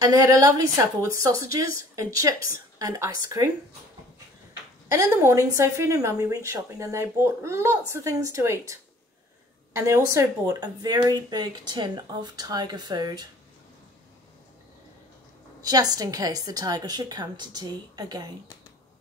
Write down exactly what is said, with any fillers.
And they had a lovely supper with sausages and chips and ice cream. And in the morning, Sophie and her mummy went shopping and they bought lots of things to eat. And they also bought a very big tin of tiger food, just in case the tiger should come to tea again.